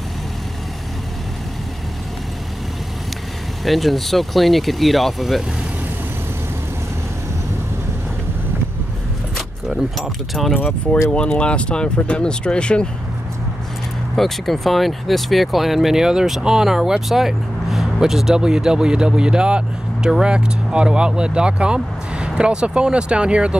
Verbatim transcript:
Engine's so clean you could eat off of it. Go ahead and pop the tonneau up for you one last time for demonstration. Folks, you can find this vehicle and many others on our website, which is w w w dot direct auto outlet dot com. You can also phone us down here at the